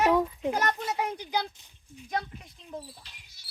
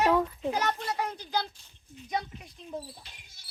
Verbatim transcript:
चला आपण आता ह्यांची जम्प जम्प टेस्टिंग बघूया.